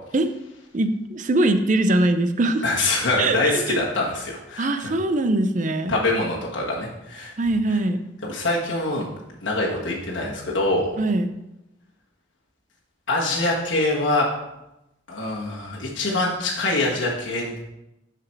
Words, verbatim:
え、い、すごい言ってるじゃないですか。そう大好きだったんですよ。あ、そうなんですね。食べ物とかがね。はいはい。でも最近も長いこと言ってないんですけど、はい。アジア系は、うん、一番近いアジア系